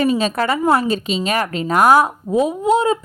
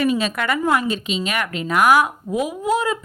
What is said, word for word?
நீங்கள் கடன் வாங்கியிருக்கீங்க அப்படின்னா ஒவ்வொரு